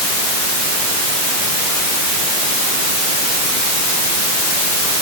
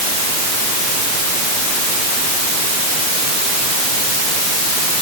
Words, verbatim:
(no speech)